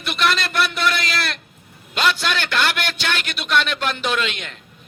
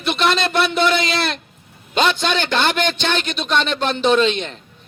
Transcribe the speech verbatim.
दुकानें बंद हो रही हैं, बहुत सारे ढाबे चाय की दुकानें बंद हो रही हैं।